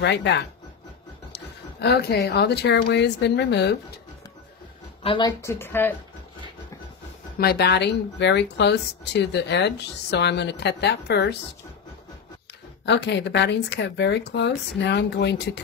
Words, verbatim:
right back. Okay, all the tearaway has been removed. I like to cut my batting very close to the edge, so I'm going to cut that first. Okay, the batting's cut very close. Now I'm going to cut